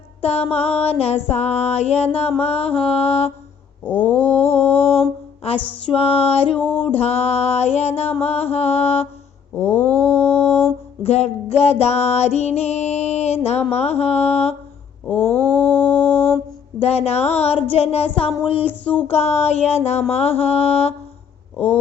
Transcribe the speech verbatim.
भक्तमानसाय नमः। ॐ अश्वारूढाय नमः। ॐ खड्गधारिणे नमः। ॐ धनार्जनसमुत्सुकाय नमः।